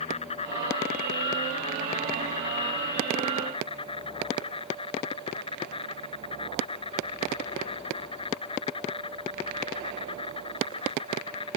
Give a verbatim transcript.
(no speech)